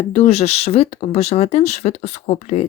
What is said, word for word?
дуже швидко, бо желатин швидко схоплюється.